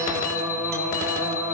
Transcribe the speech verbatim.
(no speech)